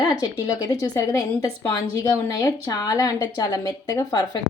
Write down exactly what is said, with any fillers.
ఆ చట్నీలోకి అయితే చూసారు కదా ఎంత స్పాంజీగా ఉన్నాయో, చాలా అంటే చాలా మెత్తగా పర్ఫెక్ట్